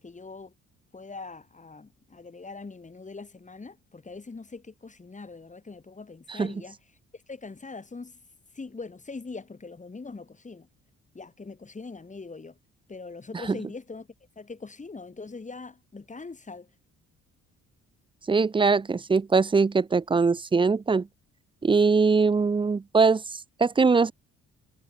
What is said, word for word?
que yo pueda a- agregar a mi menú de la semana, porque a veces no sé qué cocinar, de verdad que me pongo a pensar y ya estoy cansada. Son, sí, bueno, seis días, porque los domingos no cocino. Ya, que me cocinen a mí, digo yo. Pero los otros seis días tengo que pensar qué cocino, entonces ya me cansa. Sí, claro que sí, pues sí, que te consientan. Y, mm, pues, es que no